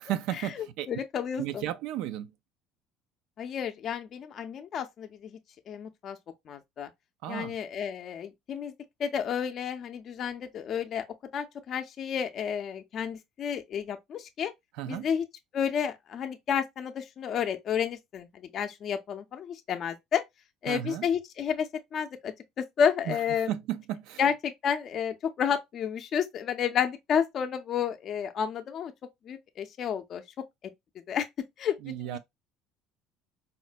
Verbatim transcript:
E, Öyle yemek kalıyorsun. yapmıyor muydun? Hayır, yani, benim annem de aslında bizi hiç, eee, mutfağa sokmazdı. Yani, A! eee, temizlikte de öyle, hani, düzende de öyle. O kadar çok her şeyi, eee, kendisi, eee, yapmış ki Hı hı. bize hiç, böyle, hani, "Gel, sana da şunu öğret öğrenirsin, hadi gel şunu yapalım." falan hiç demezdi. Hı Eee, biz de hı. hiç heves etmezdik açıkçası. Eee, gerçekten, eee, çok rahat büyümüşüz. Ben evlendikten sonra bu, eee, anladım ama çok büyük, eee, şey oldu, şok etti bizi. Bütün Ya